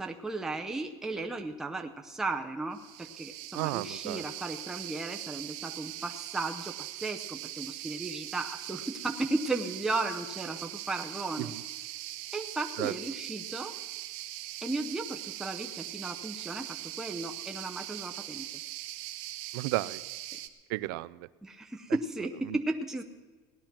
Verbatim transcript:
stare con lei e lei lo aiutava a ripassare, no? Perché insomma ah, riuscire a fare il tranviere sarebbe stato un passaggio pazzesco, perché uno stile di vita assolutamente migliore, non c'era proprio paragone. E infatti certo. è riuscito, e mio zio per tutta la vita fino alla pensione ha fatto quello e non ha mai preso la patente. Ma dai, che grande. Ecco, sì, ci